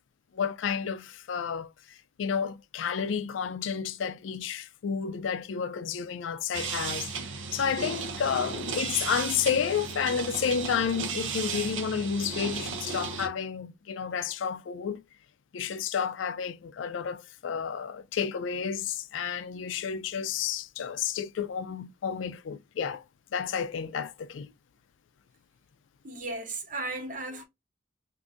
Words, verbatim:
what kind of uh, you know calorie content that each food that you are consuming outside has. So I think uh, it's unsafe, and at the same time, if you really want to lose weight, you should stop having you know restaurant food. You should stop having a lot of uh, takeaways, and you should just uh, stick to home homemade food. Yeah, that's I think that's the key. Yes, and I've